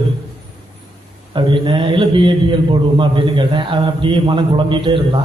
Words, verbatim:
அப்படின்னு இல்லை பிஏபிஎல் போடுவோமா அப்படின்னு கேட்டேன். அது அப்படியே மனம் குழம்பிகிட்டே இருந்தான்.